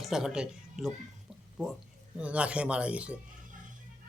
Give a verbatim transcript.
রাস্তাঘাটে লোক না খেয়ে মারা গেছে।